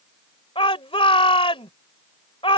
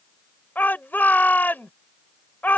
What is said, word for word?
Advance!